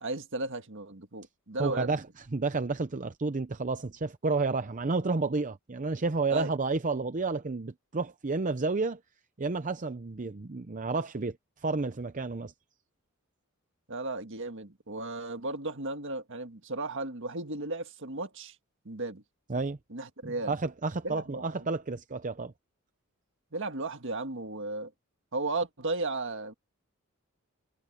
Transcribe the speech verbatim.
عايز ثلاثة عشان يوقفوه، ده لو هو دخل لعبني. دخل دخلت الارتو دي، انت خلاص انت شايف الكره وهي رايحه، مع انها بتروح بطيئه، يعني انا شايفها وهي رايحه ايوه. ضعيفه ولا بطيئه، لكن بتروح في يا اما في زاويه، يا اما الحارس ما, بي... ما يعرفش، بيتفرمل في مكانه مثلا. لا لا جامد، وبرضه احنا عندنا يعني بصراحة الوحيد اللي لعب في الماتش مبابي ايوه. من ناحية الريال. اخر اخر ثلاث بيلعب اخر ثلاث كلاسيكيات يعتبر. بيلعب لوحده يا عم، وهو اه ضيع